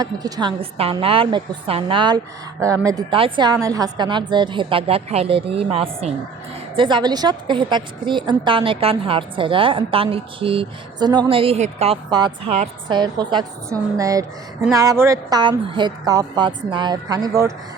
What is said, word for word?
մի քիչ հանգստանալ, մեկուսանալ, մեդիտացիա անել, հասկանալ ձեր հետագա քայլերի մասին։ Ձեզ ավելի շատ կհետաքրքրի ընտանեկան հարցերը, ընտանիքի, ծնողների հետ կապված հարցեր, խոսակցություններ, հնարավոր է տան հետ կապված նաև, քանի որ